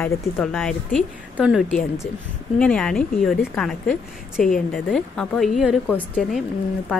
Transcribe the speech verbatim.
ആയിരത്തി തൊള്ളായിരത്തി തൊണ്ണൂറ്റി അഞ്ച്. ഇങ്ങനെയാണ് ഈ ഒരു കണക്ക് ചെയ്യേണ്ടത്. അപ്പോൾ ഈ ഒരു ക്വസ്റ്റ്യന്